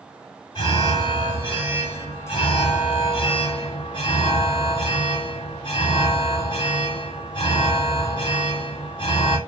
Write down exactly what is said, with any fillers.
(no speech)